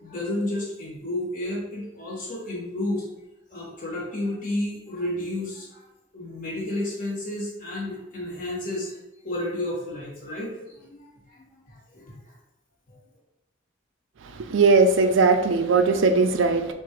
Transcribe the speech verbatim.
doesn't just improve air, it also improves uh, productivity, reduce medical expenses, and enhances quality of life, right? Yes, exactly. What you said is right.